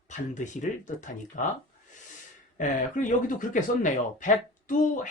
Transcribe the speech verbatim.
반드시를 뜻하니까. 에, 그리고 여기도 그렇게 썼네요. 백두